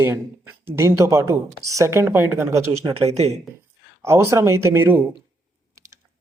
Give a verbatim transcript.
చేయండి. దీంతోపాటు second point కనుక చూసినట్లయితే అవసరమైతే మీరు